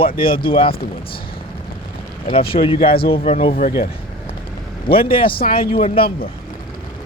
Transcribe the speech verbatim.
what they'll do afterwards. And I've shown you guys over and over again. When they assign you a number,